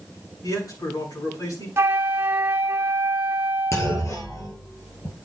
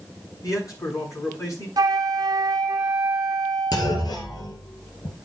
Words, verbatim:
The expert ought to replace the